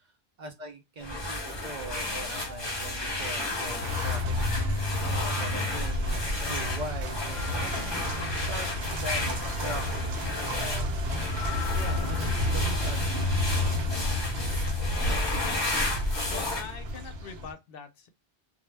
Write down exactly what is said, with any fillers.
As I can see before, or as I said before, that gravity, uh, that is very, very wide and sharp that gravity. And yeah, just looking at Well, I cannot rebut that